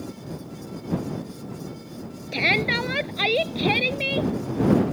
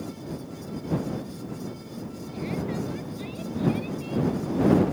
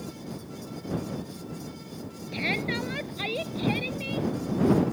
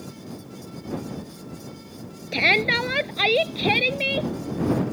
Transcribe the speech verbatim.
ten dollars? Are you kidding me?